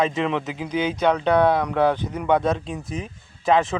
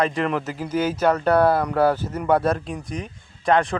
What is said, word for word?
সাইডের মধ্যে, কিন্তু এই চালটা আমরা সেদিন বাজার কিনছি চারশো